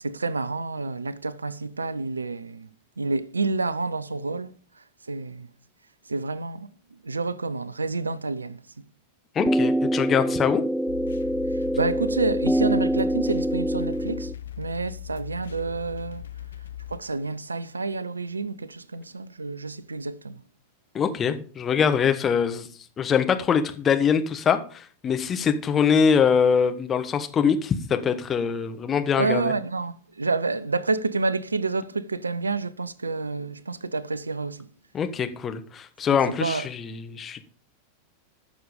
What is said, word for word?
C'est très marrant, euh, l'acteur principal, il est, il est hilarant dans son rôle. C'est, c'est vraiment, je recommande, Resident Alien. Si- Ok, et tu regardes ça où? Bah écoute, c'est- ici en Amérique latine, c'est disponible sur Netflix, mais ça vient de, je crois que ça vient de Sci-Fi à l'origine ou quelque chose comme ça. Je, je sais plus exactement. Ok, je regarderai. ça- J'aime pas trop les trucs d'aliens, tout ça, mais si c'est tourné euh, dans le sens comique, ça peut être euh, vraiment bien Ouais, ouais, regardé. ouais, non. J'avais, d'après ce que tu m'as décrit des autres trucs que t'aimes bien, je pense que, je pense que tu apprécieras aussi. Ok, cool. Parce que, ouais, Que en ce plus, je soit, suis, je suis